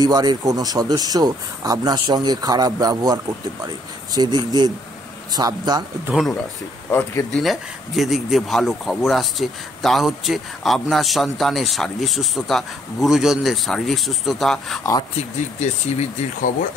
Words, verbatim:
পরিবারের কোনো সদস্য আপনার সঙ্গে খারাপ ব্যবহার করতে পারে, সেদিক দিয়ে সাবধান। ধনুরাশি, আজকের দিনে যেদিক দিয়ে ভালো খবর আসছে তা হচ্ছে আপনার সন্তানের শারীরিক সুস্থতা, গুরুজনদের শারীরিক সুস্থতা, আর্থিক দিক দিয়ে শ্রীবৃদ্ধির খবর